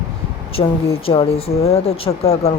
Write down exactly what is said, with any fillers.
ਚੰਗੀ ਚਾਲੀ ਸੀ ਹੋਇਆ ਤੇ ਛੱਕਾ